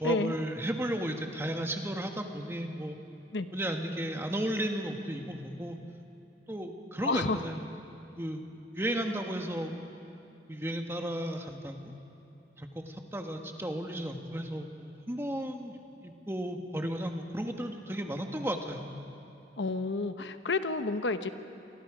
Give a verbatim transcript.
네. 조합을 해 보려고 이제 다양한 시도를 하다 보니 뭐 네. 본의 아니게 안 어울리는 옷도 입어 보고 또 그런 거 있잖아요. 그 유행한다고 해서 그 유행에 따라간다고 덜컥 샀다가 진짜 어울리지도 않고 해서 뭐 한 번 입고 버리거나 뭐 그런 것들도 되게 많았던 것 같아요. 어 그래도 뭔가 이제